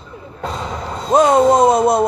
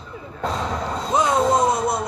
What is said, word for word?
Whoa, whoa, whoa, whoa,